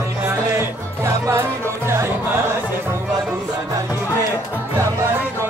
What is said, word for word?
Tabari